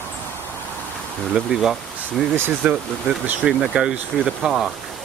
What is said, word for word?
The lovely rocks. And this is the, the, the stream that goes through the park.